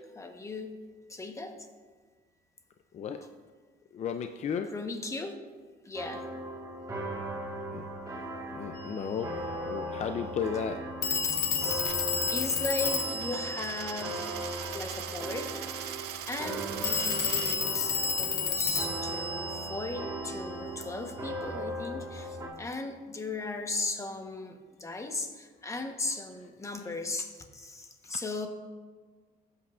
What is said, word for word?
Have you played that? What? Rummikub? Rummikub? Yeah. No. How do you play that? It's like you have like a board and you use almost to four to twelve people, I think. And there are some dice and some numbers. So